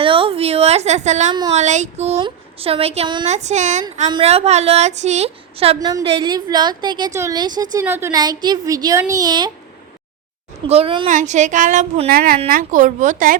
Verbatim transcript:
Hello viewers, আসসালামু আলাইকুম। সবাই কেমন আছেন? আমরাও ভালো আছি। শবনম ডেইলি ব্লগ থেকে চলে এসেছি নতুন একটি ভিডিও নিয়ে। গরুর মাংসের কালা ভুনা রান্না করব, তাই